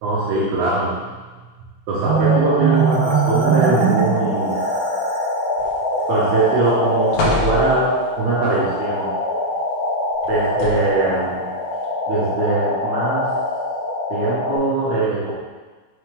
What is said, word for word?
No, sí, claro. Los asiáticos tienen una costumbre muy, por así decirlo, como si fuera una tradición. Desde, desde más tiempo de